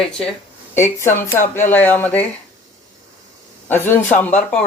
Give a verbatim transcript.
एक चमचा आपल्याला यामध्ये अजून सांबार पावडर